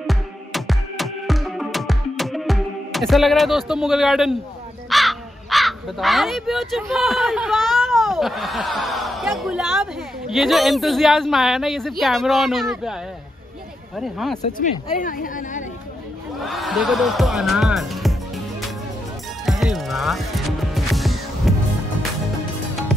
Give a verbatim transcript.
ऐसा लग रहा है दोस्तों मुगल गार्डन। बताओ। ब्यूटीफुल, वाओ, क्या गुलाब है। ये जो एंथुसियाज्म आया ना, ये सिर्फ कैमरा ऑन होने पे आया है। अरे हाँ सच में। अरे हाँ यहाँ अनार है, देखो दोस्तों अनार। अरे वाह।